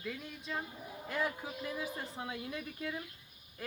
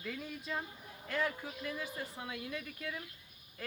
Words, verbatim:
deneyeceğim. Eğer köklenirse sana yine dikerim.